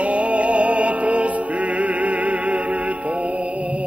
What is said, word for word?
(no speech)